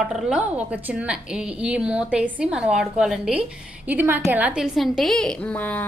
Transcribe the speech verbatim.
వాటర్లో ఒక చిన్న ఈ మూత వేసి మనం వాడుకోవాలండి. ఇది మాకు ఎలా తెలుసు అంటే మా